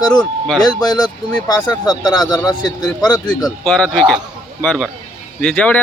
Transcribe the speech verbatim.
करून हेच बैल तुम्ही पासष्ट सत्तर हजारला शेतकरी परत विकल परत विकेल बरोबर जेवढ्या